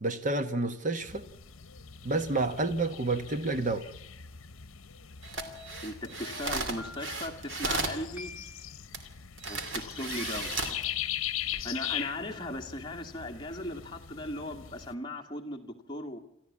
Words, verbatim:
بشتغل في مستشفى، بسمع قلبك وبكتب لك دواء. انت بتشتغل في مستشفى بتسمع قلبي وبتكتب لي دواء. انا انا عارفها بس مش عارف اسمها. الجهاز اللي بتحط ده اللي هو بيبقى سماعه في ودن الدكتور و...